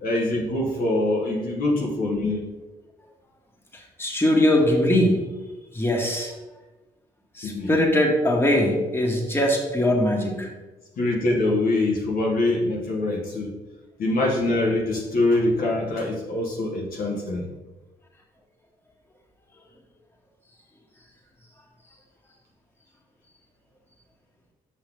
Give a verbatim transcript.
That is a go for it's a go to for me. Studio Ghibli? Yes. Ghibli. Spirited Away is just pure magic. Spirited Away is probably my favorite too. The imaginary, the story, the character is also enchanting.